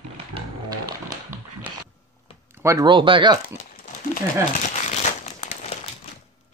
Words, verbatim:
Why'd you roll it back up?